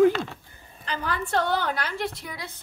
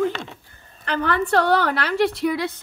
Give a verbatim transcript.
I'm Han Solo, and I'm just here to say